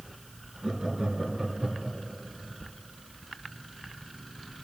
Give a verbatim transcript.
(no speech)